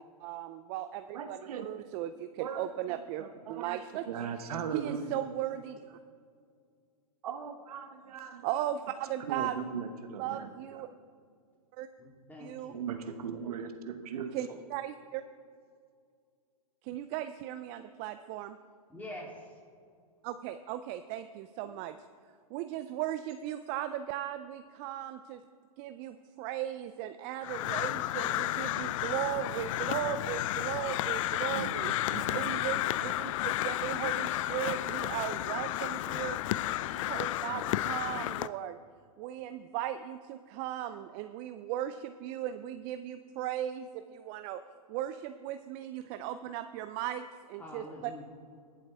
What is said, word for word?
um, while everybody moves, so if you could open up your mic. He is so worthy. Oh, Father God. Oh, Father God, we love you. You. Can you guys hear? Can you guys hear me on the platform? Yes. Okay, okay, thank you so much. We just worship you, Father God. We come to give you praise and adoration. We give you glory, glory, glory, glory. In this room today, Holy Spirit, we are welcome here. Pray God, come, Lord. We invite you to come, and we worship you, and we give you praise. If you want to worship with me, you can open up your mics and just let